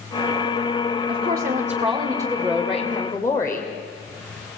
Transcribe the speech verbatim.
Of course I went sprawling into the road right in front of the lorry.